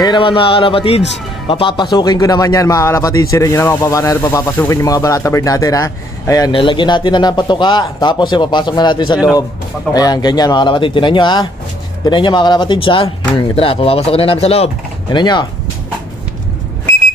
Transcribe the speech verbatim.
Ngayon naman mga kalapatids, papapasukin ko naman yan mga kalapatids. Sira nyo naman kung paano natin papapasukin yung mga balata bird natin ha. Ayan, nilagyan natin na ng patuka. Tapos ipapasok na natin sa loob. Ayan, ganyan mga kalapatids. Tinan nyo ha. Tinan nyo mga kalapatids ha. Hmm, ito na, papapasok na namin sa loob. Tinan nyo.